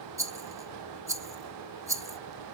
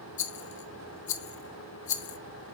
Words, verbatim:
(no speech)